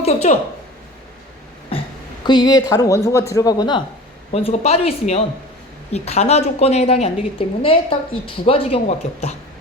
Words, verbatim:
없죠? 그 이외에 다른 원소가 들어가거나 원소가 빠져 있으면 이 간화 조건에 해당이 안 되기 때문에 딱 이 두 가지 경우밖에 없다.